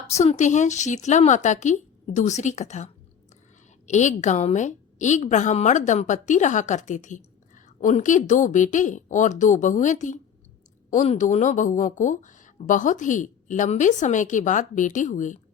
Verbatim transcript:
अब सुनते हैं शीतला माता की दूसरी कथा। एक गांव में एक ब्राह्मण दंपत्ति रहा करते थे। उनके दो बेटे और दो बहुएं थीं। उन दोनों बहुओं को बहुत ही लंबे समय के बाद बेटे हुए।